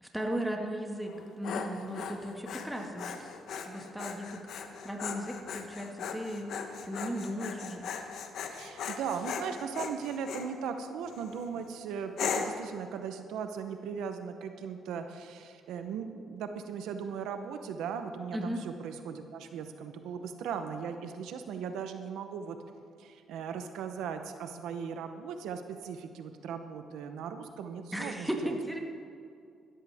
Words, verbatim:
Второй родной язык. Ну, ну тут вообще прекрасно. Чтобы стал язык, родной язык, получается, ты, ты на нем думаешь уже. Да, ну знаешь, на самом деле это не так сложно думать, э, просто действительно, когда ситуация не привязана к каким-то, э, м, допустим, если я думаю о работе, да, вот у меня там все Мгм. происходит на шведском, то было бы странно. Я, если честно, я даже не могу вот э, рассказать о своей работе, о специфике вот этой работы на русском, мне это сложно сделать. Интерес-